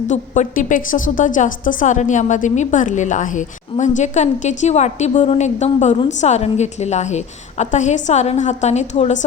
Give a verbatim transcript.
दुप्पटीपेक्षा सुद्धा जास्त सारण यामध्ये मी भरलेलं आहे, म्हणजे कणकेची वाटी भरून एकदम भरून सारण घेतलेलं आहे. आता हे सारण हाताने थोडंसं